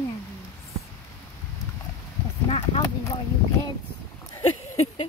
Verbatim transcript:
It's not housing for you kids.